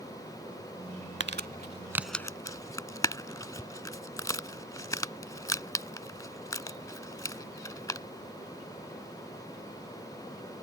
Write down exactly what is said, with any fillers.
(no speech)